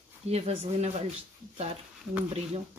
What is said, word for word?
E a vaselina vai-lhes dar um brilho